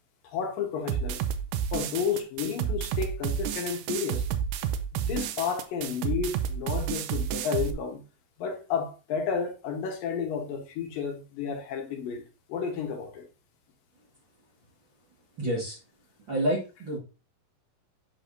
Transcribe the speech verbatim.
thoughtful professional. For those willing to stay consistent and curious, this path can lead not just to better income, but a better understanding of the future they are helping build. What do you think about it? Yes, I like the